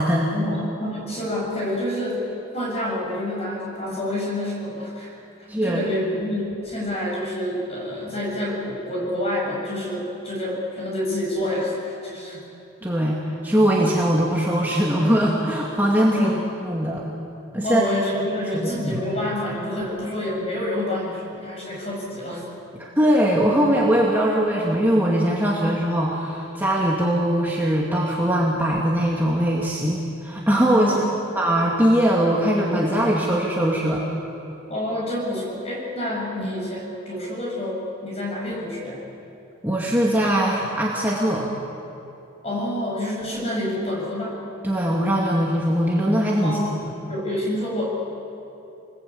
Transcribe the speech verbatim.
是吧？感觉就是放假嘛，别人打打扫卫生的时候嘛，就感是，觉现在就是呃，在在国国国外嘛，就是就是全都得自己做呀，就是对，其实我以前我都不收拾的，我房间挺乱的。我现在哦，我也是，我感觉自己没有办法，你不可能，到时候也没有人会帮你收，你还是得靠自己了。对，我后面我也不知道是为什么，因为我以前上学的时候，家里都是到处乱摆的那种类型，然后我现在哦反而毕业了，我开始把家里收拾收拾了。哦，真不错。哎，那你以前读书的时候，你在哪里读书呀？我是在阿克塞特，哦，是是那里读本科吗？对，我不知道你有没有听说过，离伦敦还挺近哦，的。有有听说过。